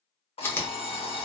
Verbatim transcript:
(no speech)